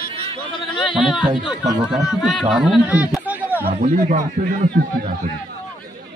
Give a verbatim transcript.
অনেকটাই সর্বকার থেকে দারুণ খেলেছে না বলেই বা উত্তেজনা সৃষ্টি না করে।